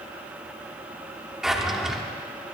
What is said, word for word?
(no speech)